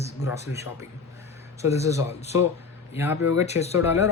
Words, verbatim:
Grocery shopping. So this is all. सो यहाँ पे होगा छः सौ डॉलर